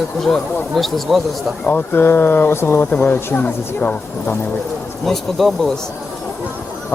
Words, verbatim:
Вже вийшли з возраста. А от е, особливо тебе чим зацікавив даний вид? Ну, сподобалось.